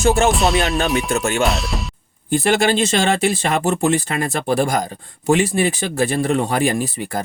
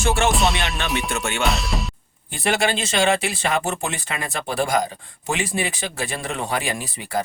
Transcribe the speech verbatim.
अशोकराव स्वामी अण्णा मित्र परिवार. इचलकरंजी शहरातील शहापूर पोलीस ठाण्याचा पदभार पोलीस निरीक्षक गजेंद्र लोहार यांनी स्वीकारला.